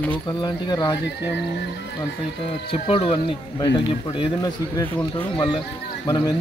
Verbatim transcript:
Local లాంటిగా రాజకీయం అంత ఇక చెప్పాడు, అన్నీ బయటకు చెప్పాడు, ఏదైనా సీక్రెట్గా ఉంటాడు. మళ్ళీ మనం